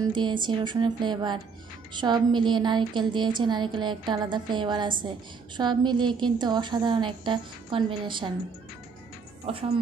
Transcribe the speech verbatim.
দিয়েছি রসুনের ফ্লেভার, সব মিলিয়ে নারকেল দিয়েছি, নারকেলের একটা আলাদা ফ্লেভার আছে। সব মিলিয়ে কিন্তু অসাধারণ একটা কম্বিনেশন, অসম